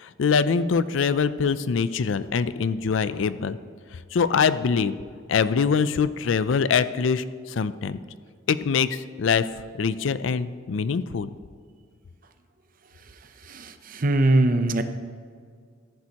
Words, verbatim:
Learning to travel feels natural and enjoyable. So I believe everyone should travel at least sometimes. It makes life richer and meaningful. Hmm.